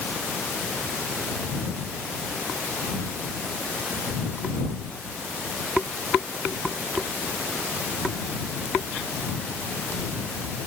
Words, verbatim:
(no speech)